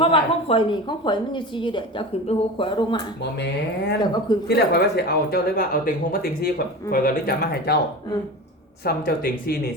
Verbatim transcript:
เพราะว่าของข่อยนี่ของข่อยมันอยู่ซีอยู่เด็ดจะขึ้นไปหกข่อยลงมาบ่แม่นแล้วก็ขึ้นที่แรกข่อยว่าสิเอาเจ้าได้ว่าเอาเต็งหกมาเต็งสี่ข่อยข่อยก็เลยจำมาให้เจ้าซ้ำเจ้าเต็งสี่นี่